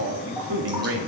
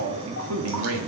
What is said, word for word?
including rain.